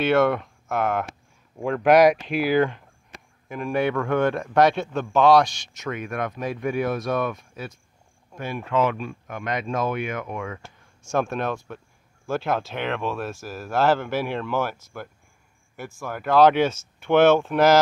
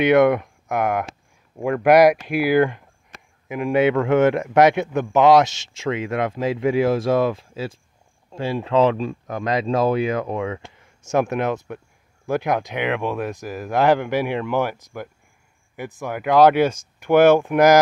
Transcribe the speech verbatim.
video. Uh, we're back here in the neighborhood, back at the Bosch tree that I've made videos of. It's been called a magnolia or something else, but look how terrible this is. I haven't been here in months, but it's like August twelfth now.